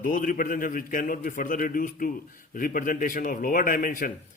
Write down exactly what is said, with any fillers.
those representation which cannot be further reduced to representation of lower dimension